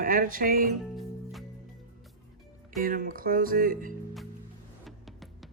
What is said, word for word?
Add a chain, and I'm gonna close it.